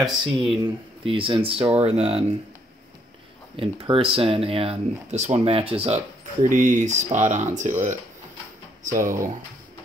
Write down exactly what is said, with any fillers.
I've seen these in store and then in person, and this one matches up pretty spot on to it. So